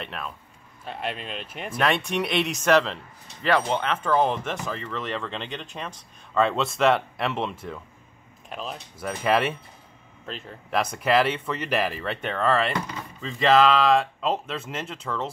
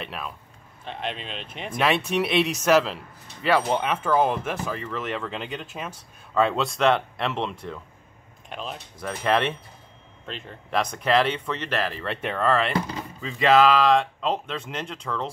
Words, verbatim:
right now? I haven't even had a chance yet. nineteen eighty-seven. Yeah, well, after all of this, are you really ever going to get a chance? All right, what's that emblem to? Cadillac. Is that a caddy? Pretty sure. That's the caddy for your daddy right there. All right. We've got, oh, there's Ninja Turtles.